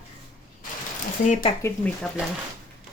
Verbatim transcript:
असं हे पॅकेट मिळतं आपल्याला.